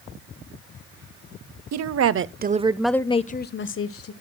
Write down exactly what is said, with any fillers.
Peter Rabbit delivered Mother Nature's message to